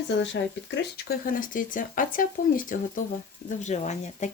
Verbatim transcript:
залишаю під кришечкою, хай настоїться, а ця повністю готова до вживання.